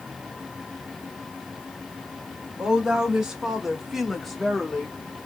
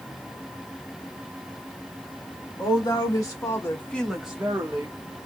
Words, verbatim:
O thou his father, Felix, verily,